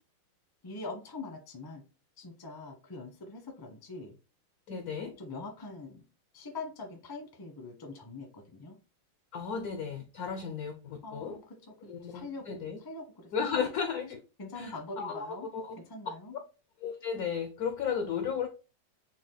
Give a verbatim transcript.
일이 엄청 많았지만 진짜 그 연습을 해서 그런지 네네. 좀 명확한 시간적인 타임테이블을 좀 정리했거든요. 아 네네. 잘하셨네요 아 그것도. 그쵸. 그 이제 어 살려고, 네네. 살려고 그랬어요. 괜찮은 아 방법인가요? 어 괜찮나요? 네네. 그렇게라도 노력을